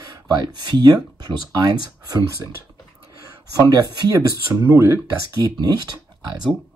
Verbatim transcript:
weil vier plus eins fünf sind. Von der vier bis zu null, das geht nicht, also